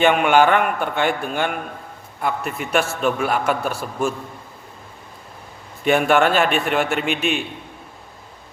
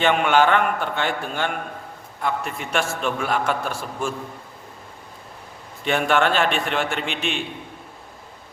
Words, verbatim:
yang melarang terkait dengan aktivitas double akad tersebut. Di antaranya hadis riwayat Tirmidzi